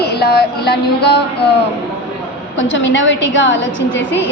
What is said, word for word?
ఇలా ఇలా న్యూగా కొంచెం ఇన్నోవేటివ్గా ఆలోచించేసి